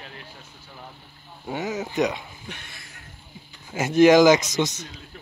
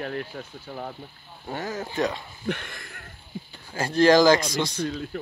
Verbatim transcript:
Elég lesz a családnak. Hát, ja. Egy ilyen Lexus.